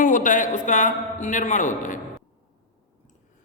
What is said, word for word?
होता है, उसका निर्माण होता है।